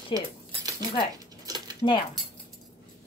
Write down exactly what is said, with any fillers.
two. Okay. Now,